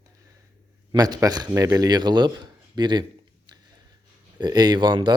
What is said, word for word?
Mətbəx mebeli yığılıb. Biri eyvanda,